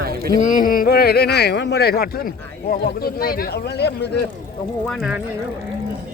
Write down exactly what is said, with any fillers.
อืมบ่ได้ได้ไหนมันบ่ได้ทอดขึ้นบอกบอกก็ต้องเอาเลี้ยงมือต้องหูว่านานี่